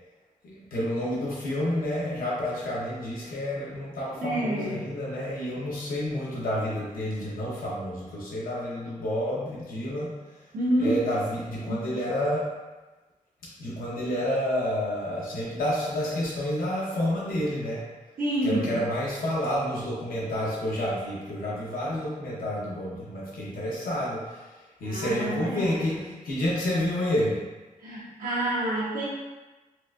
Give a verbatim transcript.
Pelo nome do filme, né, já praticamente diz que ele não estava famoso É. ainda, né? E eu não sei muito da vida dele de não famoso, porque eu sei da vida do Bob Dylan, é, Uhum. da vida de quando ele era, de quando ele era sempre das, das questões da fama dele, né? Que era o que Sim. era mais falado nos documentários que eu já vi, porque eu já vi vários documentários do Bob Dylan, mas fiquei interessado. Esse aí eu vou ver. Ah. Que, que dia que você viu ele? Ah, tem